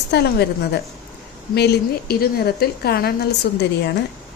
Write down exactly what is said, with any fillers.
സ്ഥലം വരുന്നത്. മെലിഞ്ഞ് ഇരുനിറത്തിൽ കാണാൻ നല്ല സുന്ദരിയാണ്.